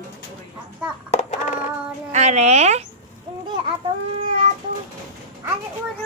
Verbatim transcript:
Are? Hindi, atong atong are